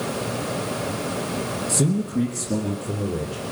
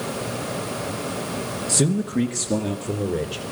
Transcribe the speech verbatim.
Soon the creek swung out from the ridge.